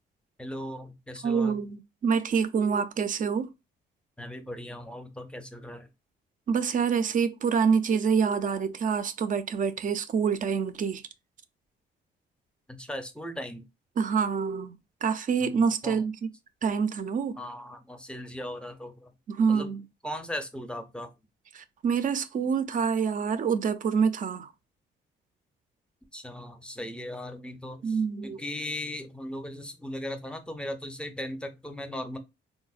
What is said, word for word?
Hello. कैसे हो hello. आप? मैं ठीक हूँ, आप कैसे हो? मैं भी बढ़िया हूँ। और बताओ क्या चल रहा है? बस यार ऐसे ही पुरानी चीजें याद आ रही थी आज तो बैठे बैठे स्कूल टाइम की। अच्छा, स्कूल टाइम। हाँ, काफी हम्म, कौन? नॉस्टैल्जिक टाइम था ना वो। हाँ, नॉस्टैल्जिया हो रहा तो होगा। मतलब हम्म। कौन सा स्कूल था आपका? मेरा स्कूल था यार, उदयपुर में था। अच्छा, सही है यार। भी तो हम्म। क्योंकि हम लोग का जैसे स्कूल वगैरह था ना, तो मेरा तो जैसे टेंथ तक तो मैं नॉर्मल